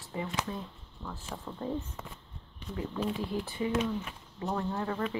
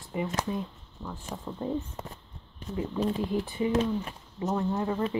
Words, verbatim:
Bear with me, I'll shuffle these. A bit windy here too and blowing over everywhere.